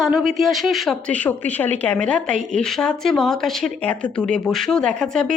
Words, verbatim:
মানব ইতিহাসের সবচেয়ে শক্তিশালী ক্যামেরা, তাই এর সাহায্যে মহাকাশের এত দূরে বসেও দেখা যাবে